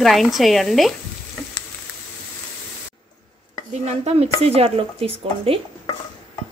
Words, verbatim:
Grind చేయండి. దీన్నంతా mixie జార్లోకి తీసుకోండి.